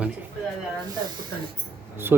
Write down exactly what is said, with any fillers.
so